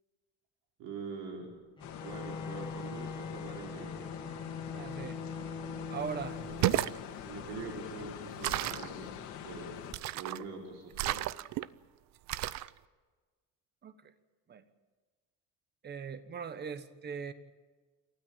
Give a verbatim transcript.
Eh, bueno, pero a mí eso me parece Sí. Ahora, como te digo, no, no, no sé si eso eh, se vuelve autosocial. ok, bueno. Eh, bueno, este,